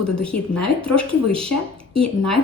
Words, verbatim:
буде дохід навіть трошки вище, і най